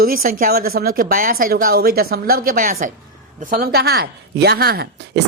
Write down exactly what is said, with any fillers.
चौबीस संख्यावर दशमलव के बायां साइड होगा, वो भी दशमलव के बायां साइड। दशमलव कहाँ है? यहाँ है।